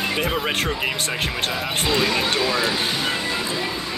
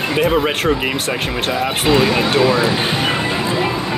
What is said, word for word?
They have a retro game section, which I absolutely adore.